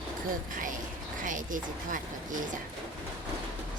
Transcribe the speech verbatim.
คือไข่ไข่ที่สิทอดเมื่อกี้จ้ะ